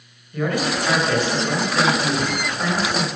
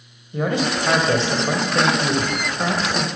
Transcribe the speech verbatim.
The audience characters are going straight to the front